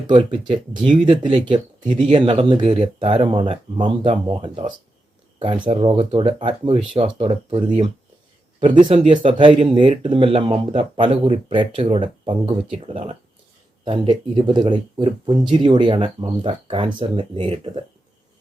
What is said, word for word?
തോൽപ്പിച്ച് ജീവിതത്തിലേക്ക് തിരികെ നടന്നു കയറിയ താരമാണ് മമത മോഹൻദാസ്. കാൻസർ രോഗത്തോട് ആത്മവിശ്വാസത്തോടെ പൊരുതിയും പ്രതിസന്ധിയെ സധൈര്യം നേരിട്ടതുമെല്ലാം മമത പലകുറി പ്രേക്ഷകരോട് പങ്കുവച്ചിട്ടുള്ളതാണ്. തൻ്റെ ഇരുപതുകളിൽ ഒരു പുഞ്ചിരിയോടെയാണ് മമത കാൻസറിനെ നേരിട്ടത്.